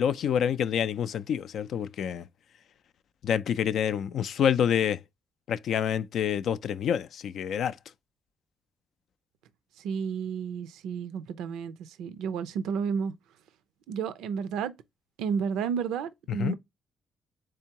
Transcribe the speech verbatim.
lógico para mí que no tenía ningún sentido, ¿cierto? Porque ya implicaría tener un, un sueldo de prácticamente dos tres millones, así que era harto. Sí, sí, completamente, sí. Yo igual siento lo mismo. Yo, en verdad, en verdad, en verdad, Ujú.